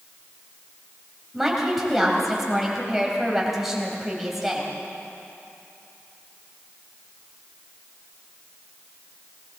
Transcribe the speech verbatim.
Mike came to the office next morning prepared for a repetition of the previous day.